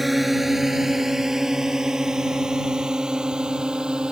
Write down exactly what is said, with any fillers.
(no speech)